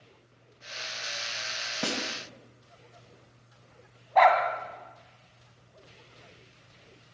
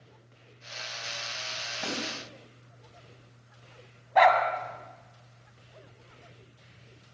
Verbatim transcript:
(no speech)